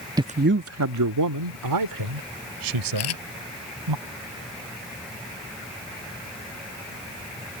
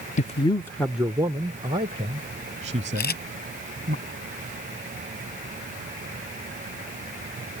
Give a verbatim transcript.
If you've had your woman, I've had, she said.